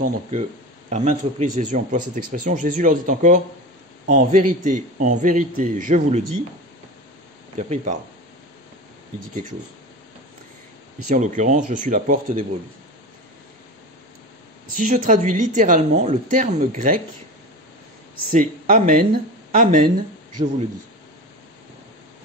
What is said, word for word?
que à maintes reprises Jésus emploie cette expression. Jésus leur dit encore « En vérité, en vérité, je vous le dis ». Puis après il parle. Il dit quelque chose. Ici en l'occurrence, je suis la porte des brebis. Si je traduis littéralement, le terme grec, c'est « Amen, Amen, je vous le dis ».